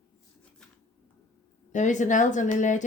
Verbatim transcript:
There is an elderly lady